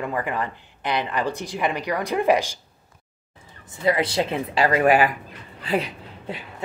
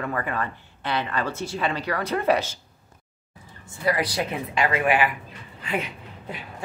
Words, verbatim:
I'm working on, and I will teach you how to make your own tuna fish. So there are chickens everywhere.